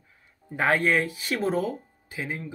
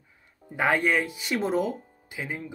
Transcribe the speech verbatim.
나의 힘으로 되는